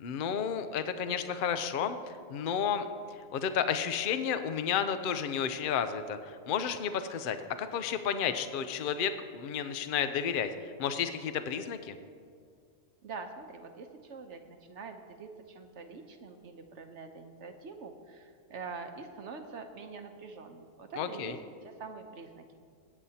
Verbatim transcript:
Ну, это, конечно, хорошо, но вот это ощущение у меня оно тоже не очень развито. Можешь мне подсказать, а как вообще понять, что человек мне начинает доверять? Может, есть какие-то признаки? Да, смотри, вот если человек начинает делиться чем-то личным или проявляет инициативу э, и становится менее напряженным, вот это и Окей. есть те самые признаки.